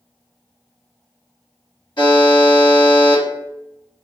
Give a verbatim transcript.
(no speech)